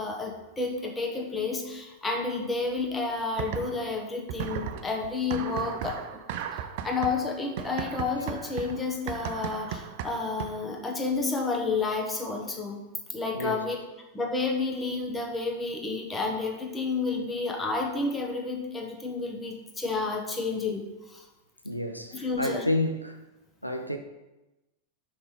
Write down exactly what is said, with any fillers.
uh, take take a place, and they will uh, do the everything, every work. And also it uh, it also changes the uh, uh, changes our lives also, like uh, we, Yes. the way we live, the way we eat, and everything will be, I think every everything will be cha- changing Yes. I future. think I think